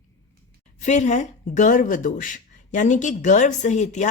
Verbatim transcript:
फिर है गर्व दोष, यानी कि गर्व सहित या